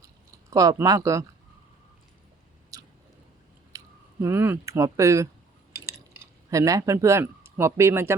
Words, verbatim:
กรอบมากเลยอืมหัวปีเห็นไหมเพื่อนๆหัวปีมันจะ